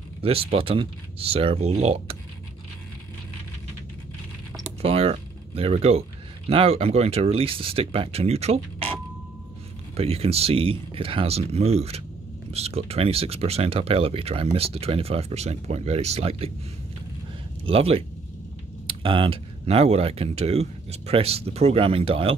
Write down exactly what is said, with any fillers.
this button, servo lock. Fire. There we go. Now I'm going to release the stick back to neutral, but you can see it hasn't moved. It's got twenty-six percent up elevator. I missed the twenty-five percent point very slightly. Lovely. And now what I can do is press the programming dial